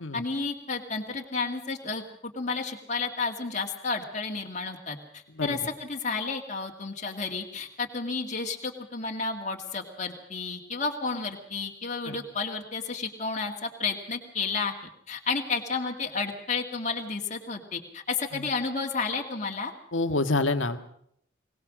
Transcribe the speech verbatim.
हं. आणि ख तंत्रज्ञानाचं अ, कुटुंबाला शिकवायला तर अजून जास्त अडथळे निर्माण होतात. तर असं बरोबर. कधी झालंय का हो तुमच्या घरी, का तुम्ही ज्येष्ठ कुटुंबांना WhatsAppवरती किंवा फोनवरती किंवा व्हिडिओ हां. कॉलवरती असं शिकवण्याचा प्रयत्न केला आहे आणि त्याच्यामध्ये अडथळे तुम्हाला दिसत होते, असा कधी हं. अनुभव झालाय तुम्हाला? हो, हो. झालं ना.